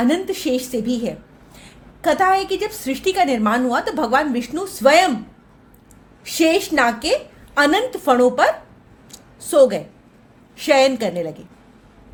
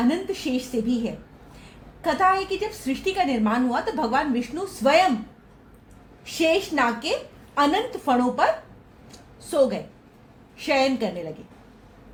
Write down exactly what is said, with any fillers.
अनंत शेष से भी है। कथा है कि जब सृष्टि का निर्माण हुआ तो भगवान विष्णु स्वयं शेष नाग के अनंत फणों पर सो गए, शयन करने लगे।